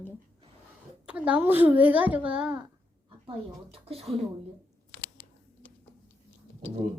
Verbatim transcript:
나무를 왜 가져가? 아빠 얘 어떻게 소리 올려? 뭐